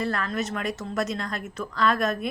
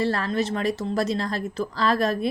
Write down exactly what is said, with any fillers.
Non veg ಮಾಡಿ ತುಂಬ ದಿನ ಆಗಿತ್ತು. ಹಾಗಾಗಿ